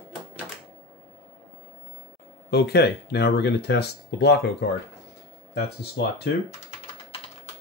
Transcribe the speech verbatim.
Okay, now we're going to test the Blocko card. That's in slot two.